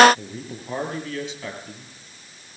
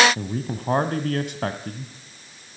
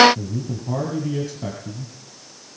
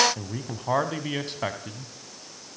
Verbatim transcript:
and we can hardly be expected